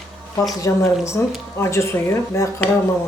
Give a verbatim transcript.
Patlıcanlarımızın acı suyu ve kararmaması